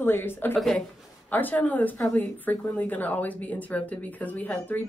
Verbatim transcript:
Hilarious. Okay. okay, our channel is probably frequently gonna always be interrupted because we had three